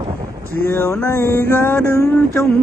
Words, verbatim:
chiều nay ga đứng trong